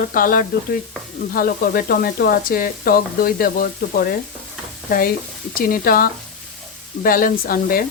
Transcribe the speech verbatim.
Colour দুটোই ভালো করবে। টমেটো আছে, টক দই দেব একটু পরে, তাই চিনিটা ব্যালেন্স আনবে।